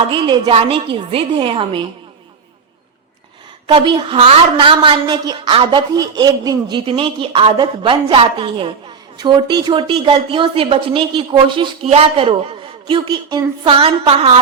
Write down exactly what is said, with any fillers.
आगे ले जाने की जिद है हमें। कभी हार ना मानने की आदत ही एक दिन जीतने की आदत बन जाती है। छोटी छोटी गलतियों से बचने की कोशिश किया करो, क्योंकि इंसान पहाड़